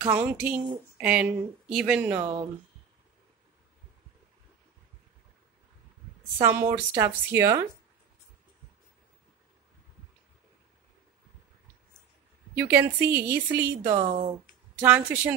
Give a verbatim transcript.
counting and even um, some more stuffs here. You can see easily the transition